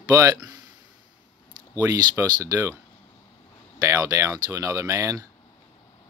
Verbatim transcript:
But what are you supposed to do? Bow down to another man?